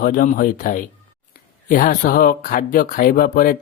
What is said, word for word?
ହଜମ ହୋଇଥାଏ। ଏହା ସହ ଖାଦ୍ୟ ଖାଇବା ପରେ